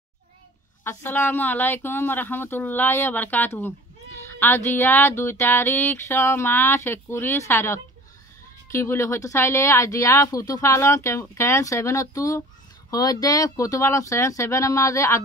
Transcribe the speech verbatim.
আসসালামু আলাইকুম রহমতুল্লাহি ওয়া বারাকাতুহু। আজিয়া দুই তারিখ ছ মাস একুরি সারত কি বলে হয়তো চাইলে আজিয়া ফুটু ফালন কেন সেভেন টু হইতে ফুটু ফালন সেভেন মাঝে